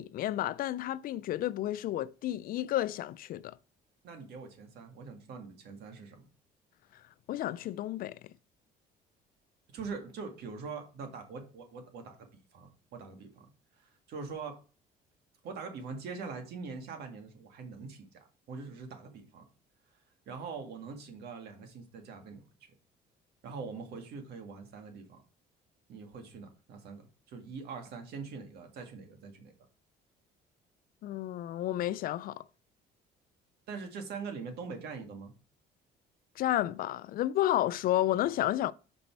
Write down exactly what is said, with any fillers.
里面吧，但它并绝对不会是我第一个想去的。那你给我前三，我想知道你的前三是什么。我想去东北。就是就比如说，那打我我我我打个比方，我打个比方，就是说，我打个比方，接下来今年下半年的时候，我还能请假，我就只是打个比方，然后我能请个两个星期的假跟你回去，然后我们回去可以玩三个地方，你会去哪哪三个？就是一二三，先去哪个，再去哪个，再去哪个？嗯，我没想好。但是这三个里面东北占一个吗？占吧，这不好说，我能想想。